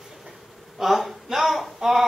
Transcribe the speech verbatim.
Uh, now, uh,